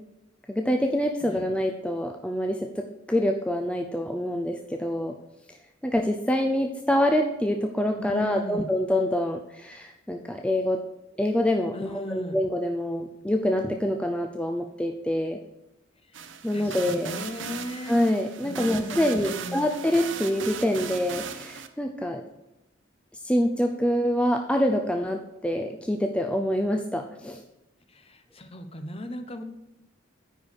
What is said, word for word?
具体的なエピソードがないとあんまり説得力はないとは思うんですけど、なんか実際に伝わるっていうところかうらどんん。どんどんどんなんか英語英語でもう他の言ん。語でも良くなってくのかなとは思っていて、なのではへえ。い、なんかもうすでに伝わってるっていう時点で、なんか進捗はあるのかなって聞いてて思いました。そうかな、なんか